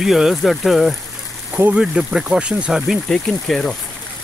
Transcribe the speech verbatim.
years that uh, COVID precautions have been taken care of.